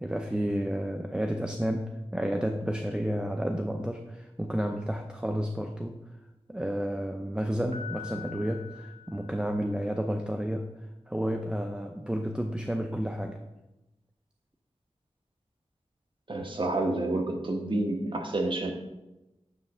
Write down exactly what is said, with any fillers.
يبقى في آه، عيادة أسنان، عيادات بشرية على قد ما أقدر. ممكن أعمل تحت خالص برضو آه، مخزن مخزن أدوية. ممكن أعمل عيادة بيطرية. هو يبقى برج طب شامل كل حاجة. الصراحة البرج الطبي من أحسن اللي شايف.